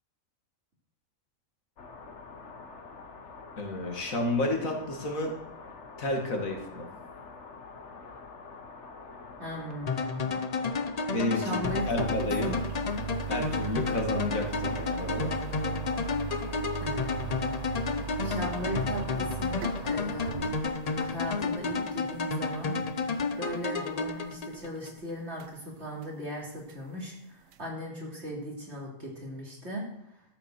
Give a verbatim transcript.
Ee, şambali tatlısı mı? Tel kadayıf mı? Hmm. Benim için Şambali tel tatlısı. kadayıf her türlü kazanacaktır bu arada. Şambali tatlısını e, hayatımda ilk yediğim zaman böyle babamın işte çalıştığı yerin arka sokağında bir yer satıyormuş. Annem çok sevdiği için alıp getirmişti.